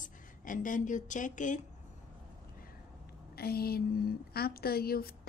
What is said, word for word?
and then you check it, and after you've